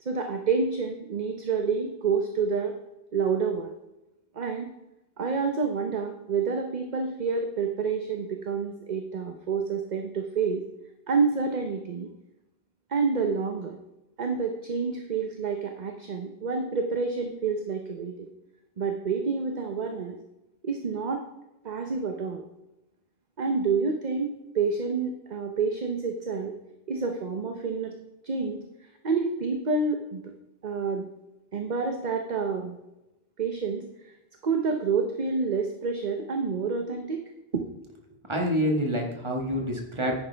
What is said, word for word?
So the attention naturally goes to the louder one. And I also wonder whether the people fear preparation becomes it uh, forces them to face uncertainty and the longer and the change feels like an action while preparation feels like a waiting, but waiting with awareness is not passive at all. And do you think patient, uh, patience itself is a form of inner change? And if people uh, embrace that uh, patience, could the growth feel less pressure and more authentic? I really like how you described